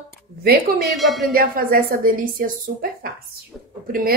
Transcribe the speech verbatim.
Vem comigo aprender a fazer essa delícia super fácil. O primeiro